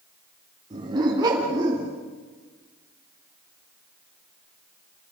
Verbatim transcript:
(no speech)